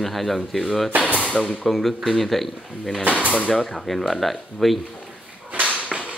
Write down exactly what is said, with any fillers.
Hai dòng chữ Đông Công Đức Thiên Nhiên Thịnh, bên này là con giáo Thảo Hiền Vạn Đại Vinh.